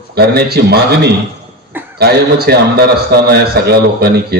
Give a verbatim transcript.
करण्याची मागणी कायमच हे आमदार असताना या सगळ्या लोकांनी केली.